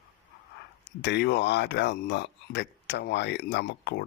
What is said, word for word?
ദൈവം ആരാന്ന് വ്യക്തമായി നമുക്കൂടെ